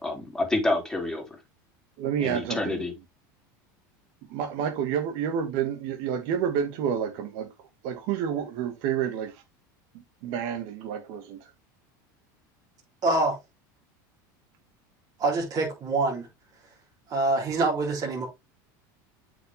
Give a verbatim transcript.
Um, I think that'll carry over. Let me add eternity. My, Michael, you ever you ever been you, you like you ever been to a like a like, like who's your your favorite like band that you like to listen to? Oh, I'll just pick one. Uh, he's not with us anymore.